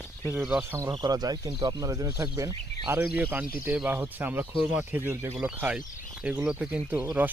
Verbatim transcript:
খেজুর রস সংগ্রহ করা যায়। কিন্তু আপনারা জেনে থাকবেন আরবীয় কান্ট্রিতে বা হচ্ছে আমরা খুরমা খেজুর যেগুলো খাই এগুলোতে কিন্তু রস